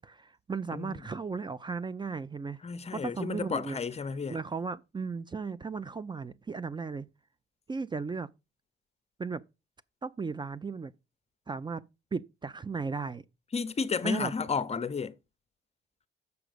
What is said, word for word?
มันสามารถอืมเข้าและออกห้างได้ง่ายใช่ไหมใช่ใช่เพราะถ้าซอที่มันจะปลอดมบี้มาเนี่ยภัยใช่ไหมพี่หมายความว่าอืมใช่ถ้ามันเข้ามาเนี่ยพี่อันดับแรกเลยพี่จะเลือกเป็นแบบต้องมีร้านที่มันแบบสามารถปิดจากข้างในได้พี่พี่จะไม่หาแล้วแบบ ทางออกก่อนเลยพี่